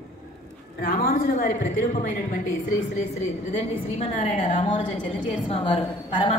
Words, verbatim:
రామానుజుల వారి ప్రతిరూపమైనటువంటి శ్రీ శ్రీ శ్రీ రుదండి శ్రీమన్నారాయణ రామానుజ చెన్నచేర స్వామి వారు పరమ